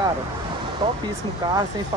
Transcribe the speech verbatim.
Cara, topíssimo carro, sem